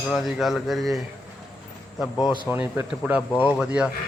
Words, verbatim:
ਉਹਨਾਂ ਦੀ ਗੱਲ ਕਰੀਏ ਤਾਂ ਬਹੁਤ ਸੋਹਣੀ ਪਿੱਠ ਪੁੜਾ, ਬਹੁਤ ਵਧੀਆ।